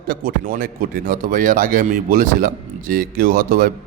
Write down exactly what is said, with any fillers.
কঠিন, অনেক কঠিন। হয়তো বা এর আগে আমি বলেছিলাম যে কেউ হয়তো বা